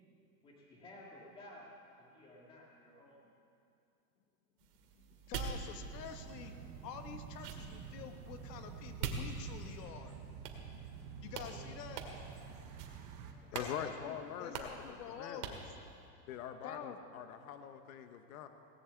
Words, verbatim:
which ye have of God, and ye are not your own. So spiritually, all these churches reveal what kind of people we truly are. You guys see that? That's right. Paul learned that from the commandments, that our bodies are the hallowed thing of God.